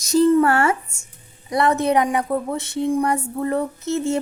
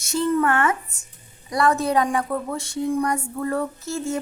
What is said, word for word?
শিং মাছ, লাউ দিয়ে রান্না করব। শিং মাছগুলো কি দিয়ে